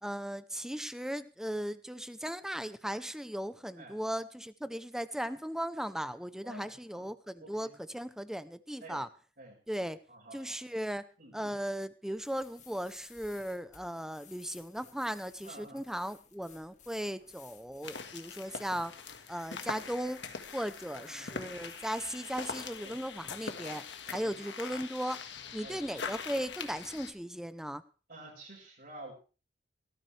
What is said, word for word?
呃，其实呃，就是加拿大还是有很多，就是特别是在自然风光上吧，我觉得还是有很多可圈可点的地方。对，就是呃，比如说，如果是呃旅行的话呢，其实通常我们会走，比如说像呃加东或者是加西，加西就是温哥华那边，还有就是多伦多。你对哪个会更感兴趣一些呢？